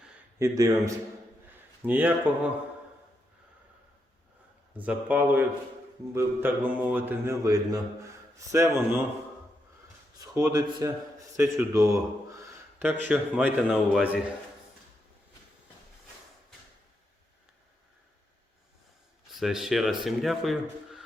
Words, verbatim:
І дивимося. Ніякого запалу, так би мовити, не видно. Все воно сходиться, все чудово. Так що майте на увазі. Все, ще раз всім дякую.